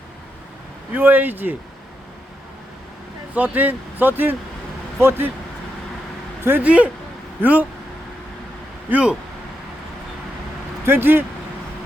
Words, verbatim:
Your age? thirteen, thirteen, fourteen, twenty? You? You? twenty?